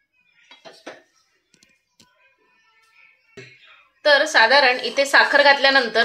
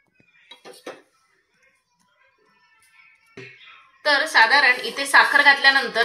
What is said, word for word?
तर साधारण इथे साखर घातल्यानंतर